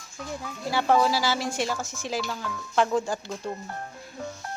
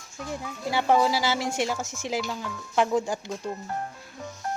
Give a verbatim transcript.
Sige na, pinapauna namin sila kasi sila yung mga pagod at gutom.